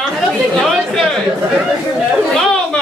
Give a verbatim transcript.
Okay. Oh my.